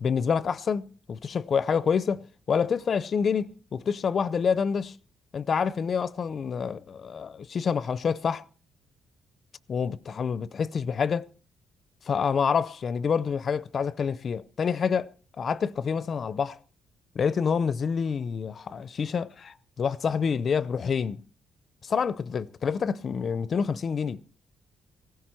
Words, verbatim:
بالنسبه لك احسن وبتشرب كوي- حاجه كويسه، ولا بتدفع عشرين جنيه وبتشرب واحده اللي هي دندش، انت عارف ان هي اصلا آه، شيشه مع شويه فحم، وما بتحسش بحاجه. فما اعرفش يعني، دي برضو حاجه كنت عايز اتكلم فيها. تاني حاجه، قعدت في كافيه مثلا على البحر، لقيت ان هو منزل لي ح- شيشه لواحد صاحبي اللي هي بروحين، بس طبعا كنت تكلفتها كانت في مئتين وخمسين جنيه.